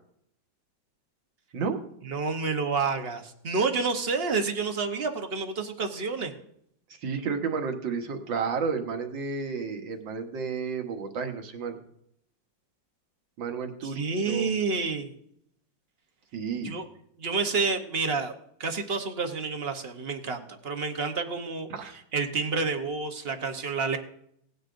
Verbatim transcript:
¿No? No me lo hagas. No, yo no sé, es decir, yo no sabía, pero que me gustan sus canciones. Sí, creo que Manuel Turizo, claro, el man es de, el man es de Bogotá y no soy mal. Manuel Turizo, ¿Qué? sí. Yo, yo me sé, mira, casi todas sus canciones yo me las sé, a mí me encanta, pero me encanta como el timbre de voz, la canción, la letra.